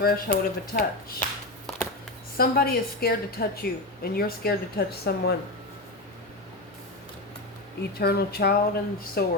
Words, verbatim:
Threshold of a touch. Somebody is scared to touch you, and you're scared to touch someone. Eternal child and sword.